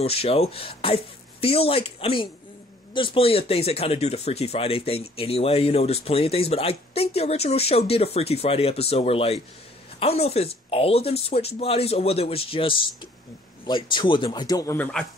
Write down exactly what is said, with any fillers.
show. I feel like, I mean, there's plenty of things that kind of do the Freaky Friday thing anyway, you know, there's plenty of things, but I think the original show did a Freaky Friday episode where, like, I don't know if it's all of them switched bodies or whether it was just, like, two of them. I don't remember. I